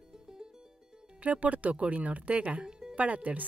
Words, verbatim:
Reportó Corina Ortega para Tercer